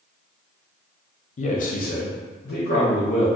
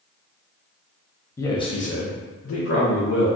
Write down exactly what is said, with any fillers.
"Yes," he said, "they probably will.